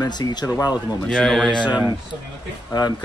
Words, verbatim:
complimenting each other well at the moment. Yeah, you know, yeah, yeah, um, yeah. Um,